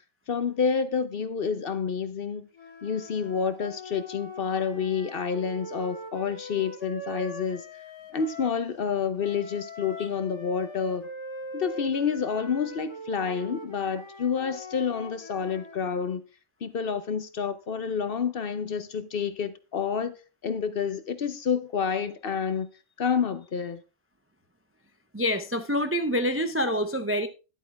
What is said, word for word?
From there, the view is amazing. You see water stretching far away, islands of all shapes and sizes, and small uh, villages floating on the water. The feeling is almost like flying, but you are still on the solid ground. People often stop for a long time just to take it all in because it is so quiet and calm up there. Yes, the floating villages are also very